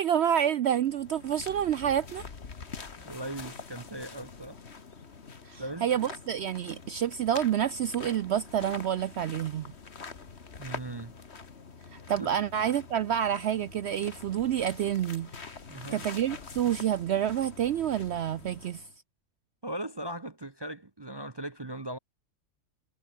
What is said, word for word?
يا جماعة ايه ده؟ انتوا بتطفشونا من حياتنا. والله كان سيء أوي بصراحة. طب هي بص يعني الشيبسي دوت بنفس سوق الباستا اللي انا بقولك عليها. امم طب انا عايزة اسأل بقى على حاجة كده، ايه فضولي قاتلني، كتجربة سوشي هتجربها تاني ولا فاكس؟ هو انا الصراحة كنت خارج زي ما أنا قلت لك في اليوم ده